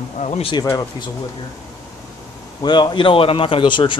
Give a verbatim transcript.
Uh, let me see if I have a piece of wood here. Well, you know what? I'm not going to go searching